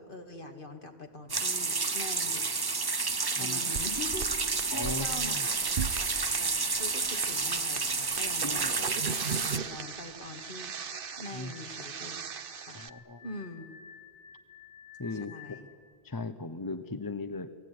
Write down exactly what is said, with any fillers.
เอออยากย้อนกลับไปตอนที่แม่ประมาณนั้นไม่เล่านะคะคือก็คิดถึงแม่ก็ยังย้อนไปตอนที่แม่มีชีวิตอยู่อืมอืมใช่ใช่ผมลืมคิดเรื่องนี้เลย